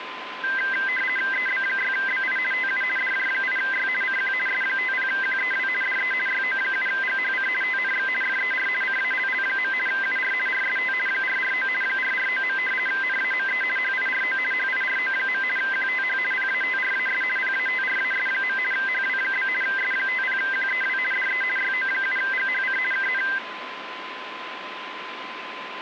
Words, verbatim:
(no speech)